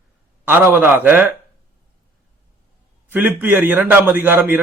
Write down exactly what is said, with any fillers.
ஆறாவதாக பிலிப்பியர் இரண்டாம் அதிகாரம்